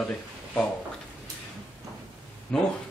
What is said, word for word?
paaugt. Nu,